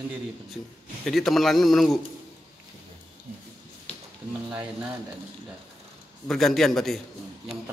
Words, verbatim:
Sendiri. Jadi teman lain menunggu? Teman lain ada. Bergantian berarti? Yang